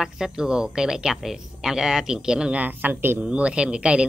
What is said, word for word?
Rất Google cây bẫy kẹp thì em sẽ tìm kiếm em săn tìm mua thêm cái cây đến